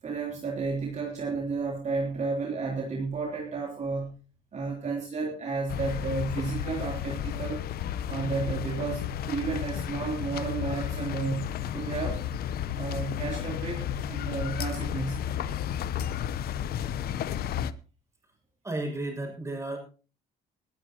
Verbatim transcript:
perhaps that ethical challenges of time travel and that important of uh, uh, consider as that uh, physical or technical on that uh, because even a small moral norms and uh, could have uh, catastrophic uh, consequences. I agree that there are